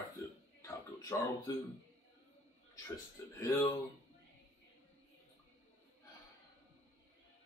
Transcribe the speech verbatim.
Doctor Taco Charlton, Tristan Hill.